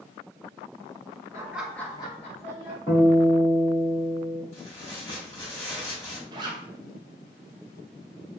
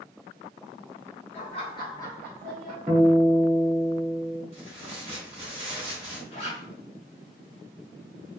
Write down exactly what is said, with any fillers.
(no speech)